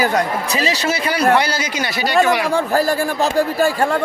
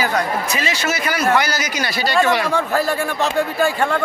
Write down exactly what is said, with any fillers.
ছেলের সঙ্গে খেলেন, ভয় লাগে কিনা সেটা একটু বলেন। আমার ভয় লাগে না, বাপে বিটাই খেলা